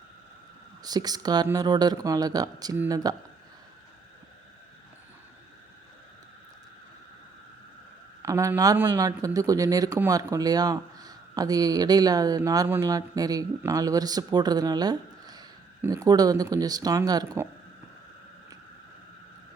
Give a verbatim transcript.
Six கார்னரோடு இருக்கும் அழகா சின்னதாக. ஆனால் நார்மல் நாட் வந்து கொஞ்சம் நெருக்கமாக இருக்கும் இல்லையா, அது இடையில அது நார்மல் நாட் நெறி நாலு வருஷம் போடுறதுனால இந்த கூடை வந்து கொஞ்சம் ஸ்ட்ராங்காக இருக்கும்.